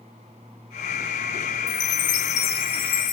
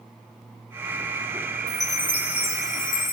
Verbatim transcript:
(no speech)